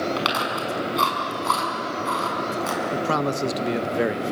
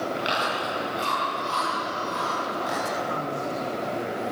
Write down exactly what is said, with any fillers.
It promises to be a very